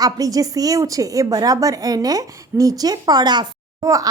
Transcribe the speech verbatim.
આપણી જે સેવ છે એ બરાબર એને નીચે પડાશે. તો